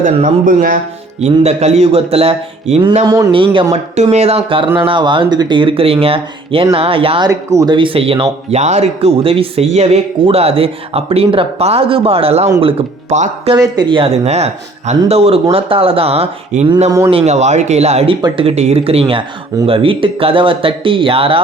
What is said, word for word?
அதை நம்புங்க. இந்த கலியுகத்தில் இன்னமும் நீங்கள் மட்டுமே தான் கர்ணனாக வாழ்ந்துக்கிட்டு இருக்கிறீங்க. ஏன்னா யாருக்கு உதவி செய்யணும், யாருக்கு உதவி செய்யவே கூடாது அப்படின்ற பாகுபாடெல்லாம் உங்களுக்கு பார்க்கவே தெரியாதுங்க. அந்த ஒரு குணத்தால் தான் இன்னமும் நீங்கள் வாழ்க்கையில் அடிபட்டுக்கிட்டு இருக்கிறீங்க. உங்கள் வீட்டு கதவை தட்டி யாரா